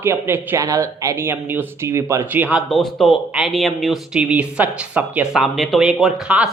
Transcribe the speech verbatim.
कि अपने channel एनईएम news TV पर। जी हां दोस्तों, एनईएम न्यूज़ टीवी, सच सबके सामने। तो एक और खास